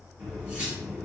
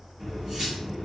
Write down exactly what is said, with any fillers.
(no speech)